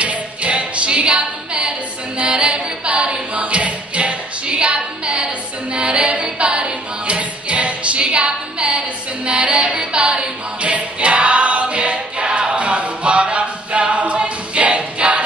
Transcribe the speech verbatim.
Yeah, yeah. She got the medicine that everybody wants. Yeah, yeah. She got the medicine that everybody wants. Yeah, yeah. She got the medicine that everybody wants. Yeah, yeah.